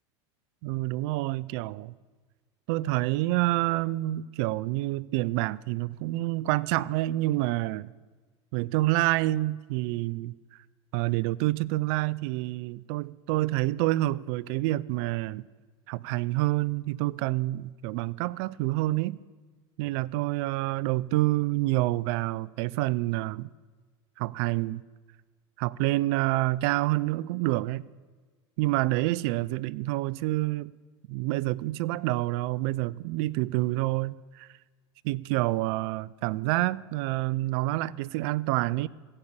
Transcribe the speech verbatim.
Ừ, đúng rồi, kiểu tôi thấy ờ, kiểu như tiền bạc thì nó cũng quan trọng đấy, nhưng mà về tương lai thì ờ, để đầu tư cho tương lai thì tôi tôi thấy tôi hợp với cái việc mà học hành hơn, thì tôi cần kiểu bằng cấp các thứ hơn ấy, nên là tôi ờ, đầu tư nhiều vào cái phần ờ, học hành, học lên ờ, cao hơn nữa cũng được ấy, nhưng mà đấy chỉ là dự định thôi chứ bây giờ cũng chưa bắt đầu đâu, bây giờ cũng đi từ từ thôi. Thì kiểu ờ, cảm giác ờ, nó mang lại cái sự an toàn ấy,